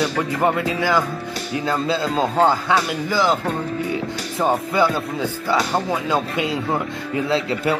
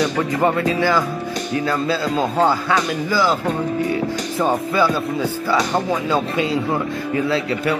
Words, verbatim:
But you've already know, you know, met in my heart, I'm in love, huh? Yeah. So I felt it from the start. I want no pain, huh? You like your